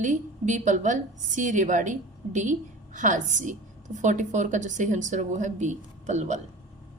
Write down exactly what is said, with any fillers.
B Palwal, सी Rewari, D हारसी। तो चौवालीस का जो सही आंसर है वो है बी पलवल।